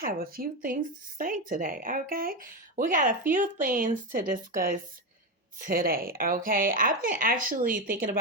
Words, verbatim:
I have a few things to say today, okay? We got a few things to discuss today, okay? I've been actually thinking about